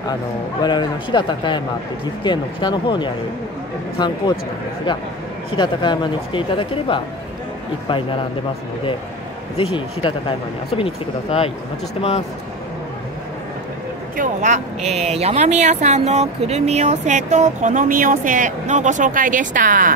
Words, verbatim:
あの我々の飛騨高山って岐阜県の北の方にある観光地なんですが、飛騨高山に来ていただければいっぱい並んでますので、ぜひ飛騨高山に遊びに来てください。お待ちしてます。今日は、えー、山宮さんのくるみ寄せとこのみ寄せのご紹介でした。